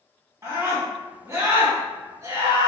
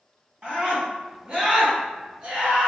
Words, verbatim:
(no speech)